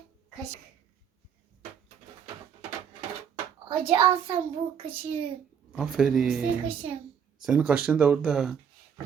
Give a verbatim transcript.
Kaşık. Acı alsam bu kaşığı. Aferin. Senin kaşığın. Senin kaşığın da orada.